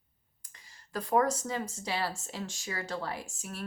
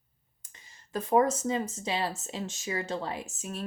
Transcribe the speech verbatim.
The forest nymphs dance in sheer delight, singing